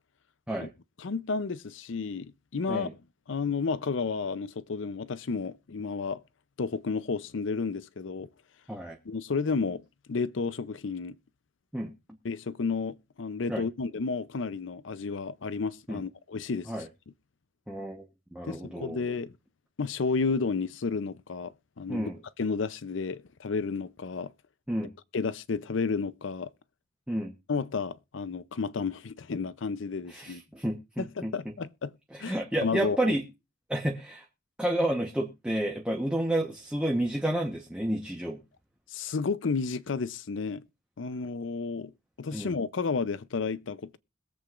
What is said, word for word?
はい。簡単ですし、今、ええ、あの、まあ、香川の外でも、私も今は東北の方住んでるんですけど、はい。それでも冷凍食品、うん。冷食の、あの冷凍うはい。どんでもかなりの味はあります。あの、うん。美味しいですし。はい。うん、なで、るほそこど。で、まあ、醤油うどんにするのか、あの、ぶっうん。かけのだしで食べるのか、うん。かけだしで食べるのか、うん。また、あの、釜玉みたいな感じでですね。いや、やっぱ卵、り香川の人って、やっぱりうどんがすごい身近なんですね、日常。すごく身近ですね。あの、私もうん。香川で働いたこと